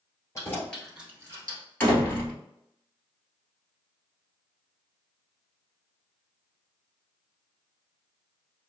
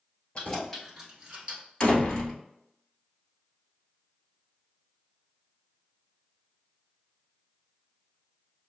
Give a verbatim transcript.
(no speech)